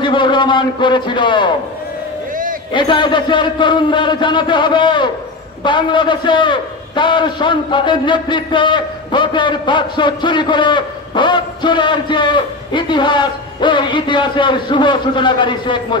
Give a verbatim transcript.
মুজিবুর রহমান করেছিল। এটা দেশের তরুণদের জানাতে হবে। বাংলাদেশে তার সন্তানের নেতৃত্বে ভোটের বাক্স চুরি করে ভোট চোরের যে ইতিহাস, এই ইতিহাসের শুভ সূচনাকারী শেখ মুজিব